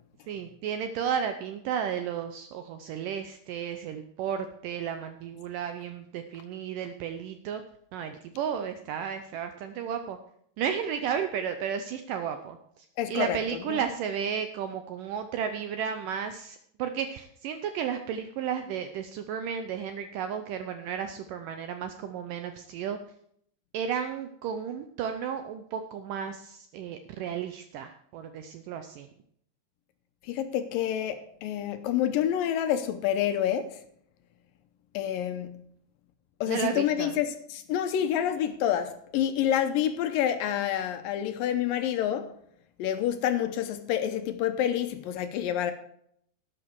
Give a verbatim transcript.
Sí, tiene toda la pinta de los ojos celestes, el porte, la mandíbula bien definida, el pelito. No, el tipo está, está bastante guapo. No es Henry Cavill, pero, pero sí está guapo. Es Y la correcto. película se ve como con otra vibra más. Porque siento que las películas de, de Superman de Henry Cavill, que bueno, no era Superman, era más como Man of Steel, eran con un tono un poco más eh, realista, por decirlo así. Fíjate que eh, como yo no era de superhéroes, eh, o sea, ¿No lo si has tú me visto? dices, no, sí, ya las vi todas. Y, y las vi porque a- al hijo de mi marido le gustan mucho esas pe- ese tipo de pelis y pues hay que llevar